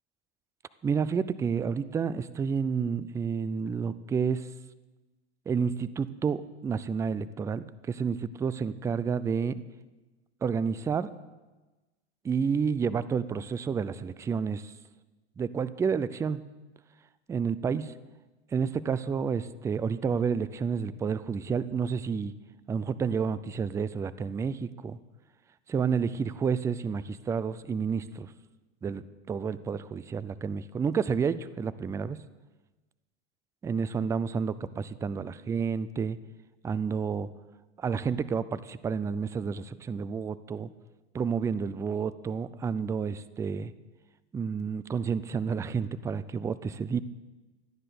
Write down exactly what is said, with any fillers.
Mira, fíjate que ahorita estoy en, en lo que es el Instituto Nacional Electoral, que ese instituto se encarga de organizar y llevar todo el proceso de las elecciones, de cualquier elección en el país. En este caso, este, ahorita va a haber elecciones del Poder Judicial. No sé si a lo mejor te han llegado noticias de eso de acá en México. Se van a elegir jueces y magistrados y ministros de todo el Poder Judicial acá en México. Nunca se había hecho, es la primera vez. En eso andamos, ando capacitando a la gente, ando a la gente que va a participar en las mesas de recepción de voto, promoviendo el voto, ando este, mmm, concientizando a la gente para que vote ese día.